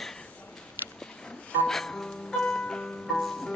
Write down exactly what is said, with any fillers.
(no speech)